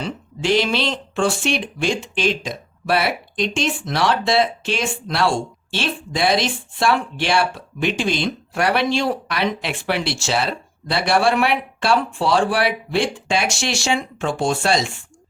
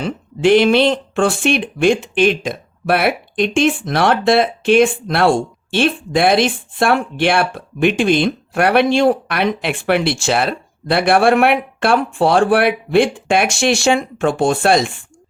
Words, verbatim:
they may proceed with it. But it is not the case now. If there is some gap between revenue and expenditure, the government come forward with taxation proposals.